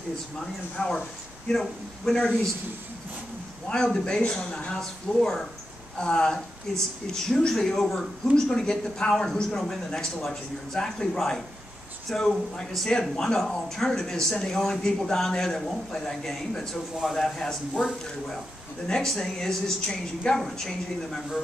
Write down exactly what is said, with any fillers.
is money and power. You know, when there are these wild debates on the House floor, uh, it's, it's usually over who's going to get the power and who's going to win the next election. You're exactly right. So, like I said, one alternative is sending only people down there that won't play that game, but so far that hasn't worked very well. The next thing is, is changing government, changing the member